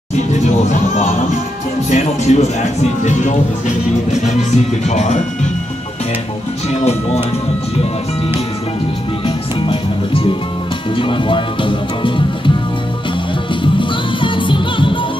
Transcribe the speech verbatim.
Digital is on the bottom. Channel two of Axiom Digital is going to be the M C guitar, and channel one of G L X D is going to be the M C mic number two. Would you mind wiring those up on me?